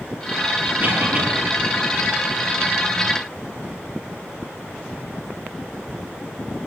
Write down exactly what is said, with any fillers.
(no speech)